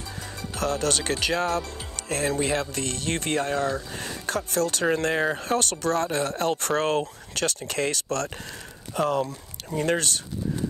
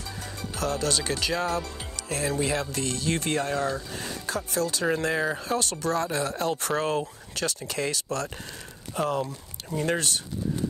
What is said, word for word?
uh, does a good job. And we have the U V I R cut filter in there. I also brought a L Pro just in case, but um, I mean, there's